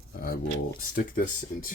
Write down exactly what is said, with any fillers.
I will stick this into